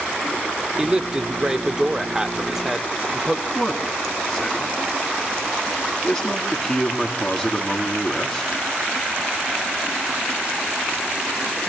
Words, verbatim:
He lifted the grey fedora hat from his head and poked What? said he. Is not the key of my closet among the rest?